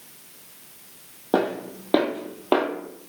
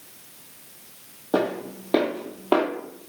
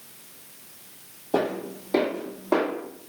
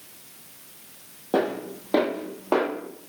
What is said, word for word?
(no speech)